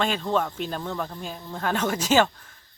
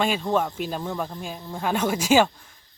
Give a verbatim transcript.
มาเฮ็ดหัวปีน่ะมื้อบักคำแหงมื้อหาดอกกระเจียว